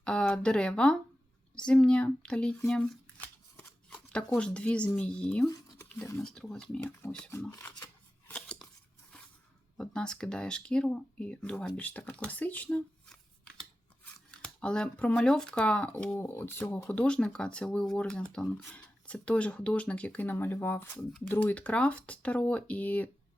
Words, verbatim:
дерева зимнє та літнє, також дві змії. Де в нас друга змія? Ось вона. Одна скидає шкіру, і друга більш така класична. Але промальовка у цього художника, це Уилл Ворзінгтон, це той же художник, який намалював Druidcraft Таро і